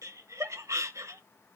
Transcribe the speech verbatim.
(no speech)